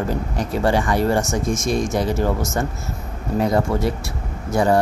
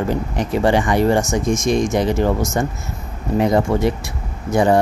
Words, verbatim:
পারবেন। একেবারে হাইওয়ে রাস্তা ঘেঁষে এই জায়গাটির অবস্থান। মেগা প্রজেক্ট, যারা